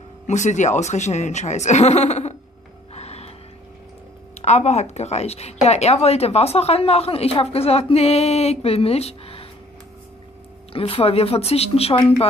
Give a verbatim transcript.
Musst du dir ausrechnen, den Scheiß. Aber hat gereicht. Ja, er wollte Wasser ranmachen. Ich habe gesagt, nee, ich will Milch. Wir, wir verzichten schon bei